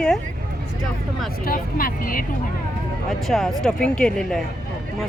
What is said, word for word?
Stuffed मासली आहे two hundred. अच्छा, stuffing केलेलं आहे.